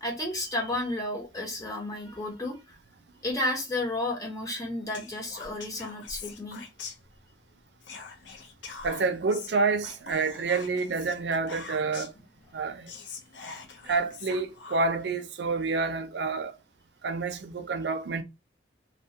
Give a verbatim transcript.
I think Stubborn Love is uh, my go to. It has the raw emotion that just uh, We'll tell a resonates with me. secret. There are many That's a good tongues, choice. Uh, It really doesn't have that uh, uh, is murdering earthly someone. qualities, so we are a uh, convinced book and document.